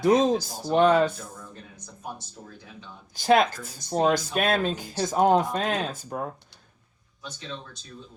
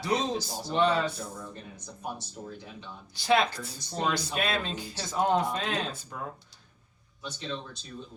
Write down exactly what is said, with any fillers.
Dude was Joe Rogan, and it's a fun story to end on. Checked for scamming his own fans, bro. Let's get over to